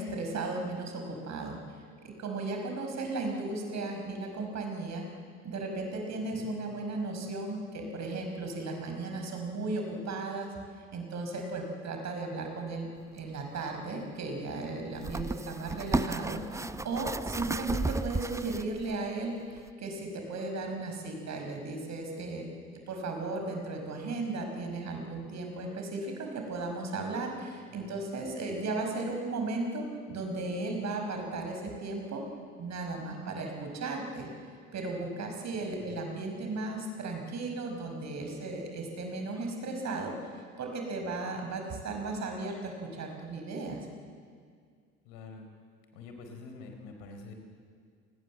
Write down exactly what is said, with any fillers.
estresado, menos ocupado. Y como ya conoces la industria y la compañía, de repente tienes una buena noción que, por ejemplo, si las mañanas son muy ocupadas, entonces pues trata de hablar con él en la tarde, que ya el ambiente está más relajado, o simplemente puedes sugerirle a él que si te puede dar una cita y le dices, eh, por favor, dentro de tu agenda tienes algún tiempo específico en que podamos hablar. Entonces eh, ya va a ser un momento donde él va a apartar ese tiempo nada más para escucharte, pero buscar sí, el, el ambiente más tranquilo, donde él se, esté menos estresado, porque te va, va a estar más abierto a escuchar tus ideas. Claro. Oye, pues eso me, me parece